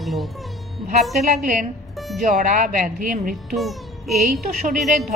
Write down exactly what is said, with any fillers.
ভাবতে লাগলেন জরা ব্যাধি মৃত্যু এই তো শরীরের